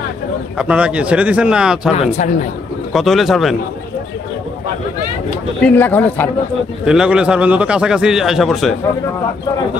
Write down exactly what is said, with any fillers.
আপনারা কি ছেড়ে দিচ্ছেন না ছাড়বেন? কত হলে ছাড়বেন? তিন লাখ হলে ছাড়বেন। তিন লাখ হলে ছাড়বেন, যত কাছাকাছি আইসা পড়ছে।